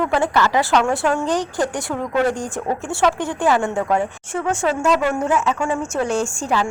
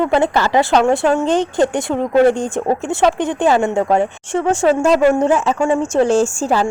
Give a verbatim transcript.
মানে কাটার সঙ্গে সঙ্গেই খেতে শুরু করে দিয়েছে। ও কিন্তু সব কিছুতেই আনন্দ করে। শুভ সন্ধ্যা বন্ধুরা, এখন আমি চলে এসেছি রান্না